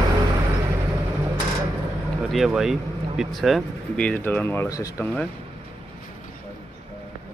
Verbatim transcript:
और ये भाई पीछे बीज डलन वाला सिस्टम है।